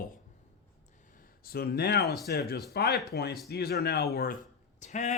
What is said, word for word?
So now instead of just five points, these are now worth ten.